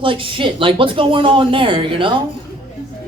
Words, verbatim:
like shit. Like, what's going on there, you know?